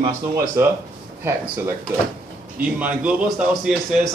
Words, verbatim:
You must know what's a tag selector. In my global style C S S,